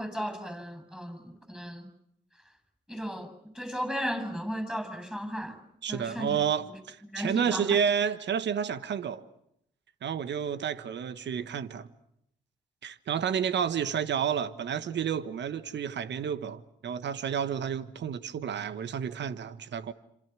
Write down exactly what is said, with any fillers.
会造成，嗯，可能一种对周边人可能会造成伤害，是的，会身体我前段时人体伤害。间前段时间他想看狗，然后我就带可乐去看他，然后他那天刚好自己摔跤了，本来要出去遛狗，我们要出去海边遛狗，然后他摔跤之后他就痛得出不来，我就上去看他，去他公